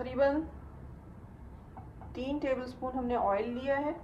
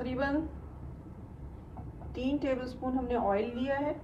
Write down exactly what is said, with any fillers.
करीबन तीन टेबलस्पून हमने ऑयल लिया है।